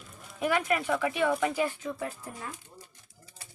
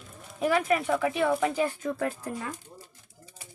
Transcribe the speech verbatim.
ఇవన్నీ ఫ్రెండ్స్ ఒకటి ఓపెన్ చేసి చూపిస్తున్నా.